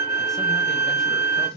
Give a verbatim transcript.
and somehow the adventurer felt